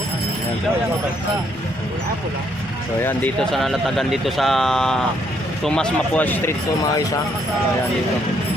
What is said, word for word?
So ayan, dito sa nalatagan dito sa Tomas Mapua Street to mga isa. Ayan dito.